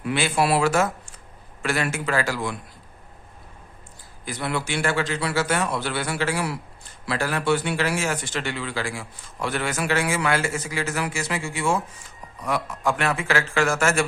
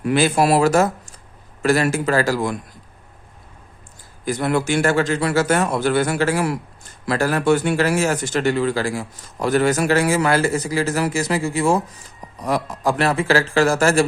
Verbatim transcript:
may form over the presenting parietal bone. इसमें हम लोग तीन टाइप का ट्रीटमेंट करते हैं. ऑब्जर्वेशन करेंगे, मैटरनल पोजिशनिंग करेंगे या सिस्टर डिलीवरी करेंगे. ऑब्जर्वेशन करेंगे माइल्ड एसिक्लेटिज्म केस में, क्योंकि वो अपने आप ही करेक्ट कर जाता है जब